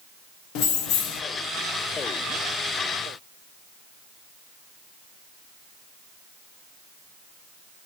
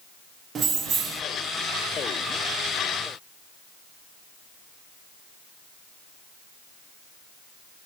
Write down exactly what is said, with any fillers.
(no speech)